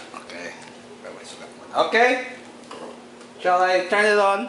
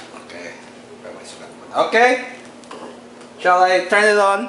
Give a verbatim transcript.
Okay, Oke, shall I turn it on?